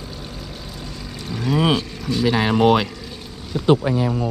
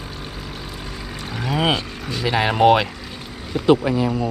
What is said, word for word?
Bên này là mồi. Tiếp tục anh em ngồi